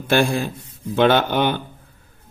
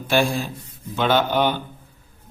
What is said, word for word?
होता है बड़ा अ